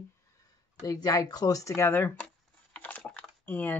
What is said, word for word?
They died close together. And